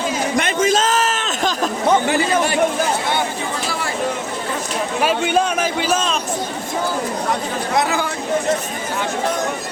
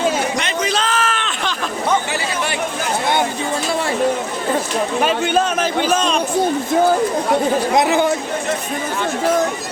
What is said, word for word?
Này Quỳ La, này Quỳ La, này Quỳ La.